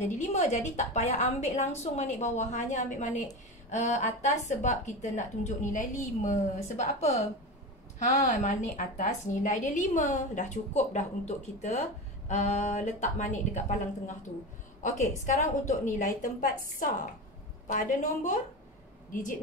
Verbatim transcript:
Jadi lima. Jadi tak payah ambil langsung manik bawah, hanya ambil manik uh, atas sebab kita nak tunjuk nilai lima. Sebab apa? Ha, manik atas nilai dia lima. Dah cukup dah untuk kita uh, letak manik dekat palang tengah tu. Okey, sekarang untuk nilai tempat S A R pada nombor digit